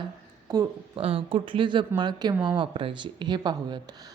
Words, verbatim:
कु कुठली जपमाळ केव्हा वापरायची हे पाहूयात.